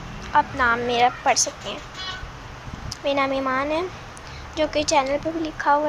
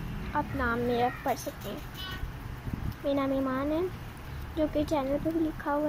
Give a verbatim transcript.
आप नाम मेरा पढ़ सकते हैं। मेरा नाम ईमान है, जो कि चैनल पे भी लिखा हुआ है।